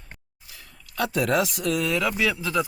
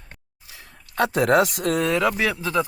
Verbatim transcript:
A teraz y, robię dodatkowo